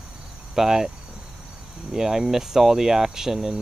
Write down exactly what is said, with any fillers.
but, you know, I missed all the action and